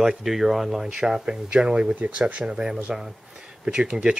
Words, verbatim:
like to do your online shopping, generally with the exception of Amazon. But you can get